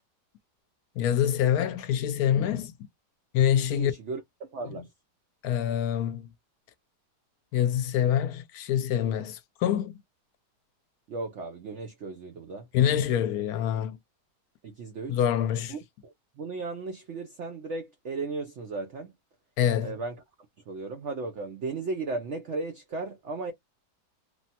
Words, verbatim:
Yazı sever, kışı sevmez. Güneşi gö Güneşi görünce parlar. Eee, yazı sever, kışı sevmez. Kum, Yok abi, güneş gözlüydü bu da. güneş gözlüğü. Aa, sekizde üç. zormuş. Bu, bunu yanlış bilirsen direkt eleniyorsun zaten. Evet. Ee, ben kazanmış oluyorum. Hadi bakalım. Denize girer ne karaya çıkar ama